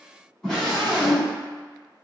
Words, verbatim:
(no speech)